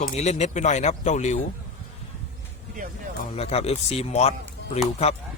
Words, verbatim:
ตรงนี้เล่นเน็ตไปหน่อยนะครับเจ้าหลิวเอาละครับ เอฟ ซี มอสหลิวครับ